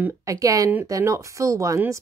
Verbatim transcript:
Again, they're not full ones,